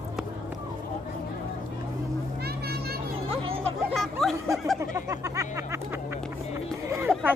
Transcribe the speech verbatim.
Aku